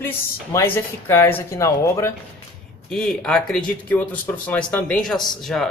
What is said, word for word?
simples, mais eficaz aqui na obra. E acredito que outros profissionais também já, já,